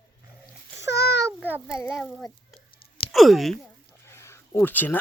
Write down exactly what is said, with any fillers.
সব গাবলা ভর্তি। ওই উঠছে না,